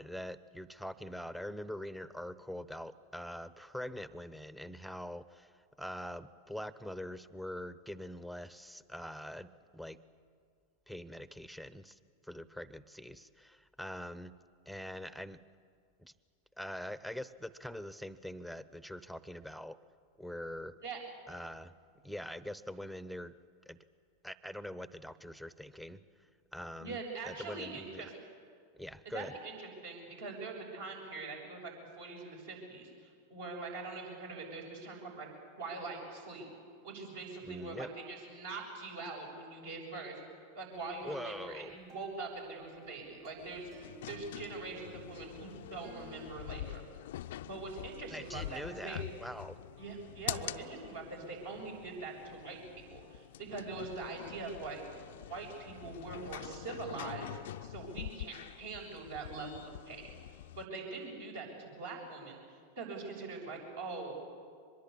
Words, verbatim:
that you're talking about, I remember reading an article about uh, pregnant women and how uh, black mothers were given less uh, like pain medications for their pregnancies. Um, and I'm, uh, I guess that's kind of the same thing that, that you're talking about, where, yeah, uh, yeah I guess the women, they're, I, I don't know what the doctors are thinking. Um, yeah, that the women, actually, yeah, yeah, go it's ahead. actually interesting because there was a time period, I think it was like the forties or the fifties, where like I don't know if you've heard of it. There's this term called like twilight sleep, which is basically where like they Yep. just knocked you out when you gave birth, like while you were in labor, and Whoa. you woke up and there was a baby. Like there's there's generations of women who don't remember labor. But what's I interesting about didn't that know is that. they Wow. yeah, yeah. What's interesting about this, they only did that to white people because there was the idea of like white people were more civilized, so we can't handle that level of pain. But they didn't do that to black women because it was considered like, oh,